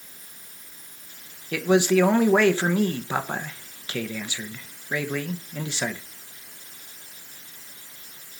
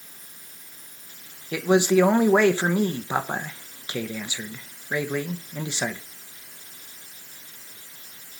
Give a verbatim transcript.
"It was the only way for me, Papa," Kate answered, bravely and decidedly.